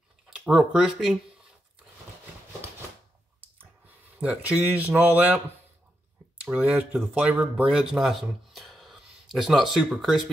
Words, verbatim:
Real crispy. That cheese and all that really adds to the flavor. The bread's nice and it's not super crispy.